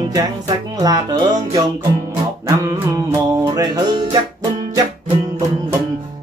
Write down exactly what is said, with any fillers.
Trang sách là trưởng chôn cùng một năm mồ rê hư chắc bum chắc bum bum bum.